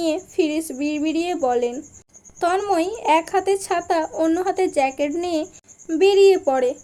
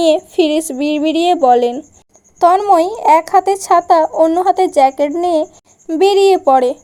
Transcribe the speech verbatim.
নিয়ে ফিরিস বিড়বিড়িয়ে বলেন। তন্ময় এক হাতে ছাতা অন্য হাতে জ্যাকেট নিয়ে বেরিয়ে পড়ে।